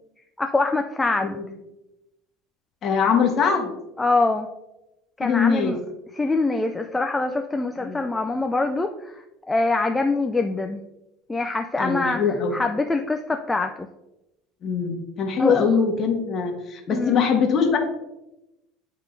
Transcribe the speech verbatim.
اخو احمد سعد. آه عمرو سعد. اه كان سيد عامل الناس. سيد الناس. الصراحة انا شفت المسلسل مع ماما برضو، آه عجبني جدا، يعني حاسة كان انا حلو قوي. حبيت القصة بتاعته. مم. كان حلو قوي وكان، بس ما مم. حبيتهوش بقى